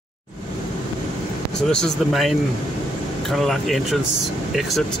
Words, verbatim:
So this is the main kind of like entrance exit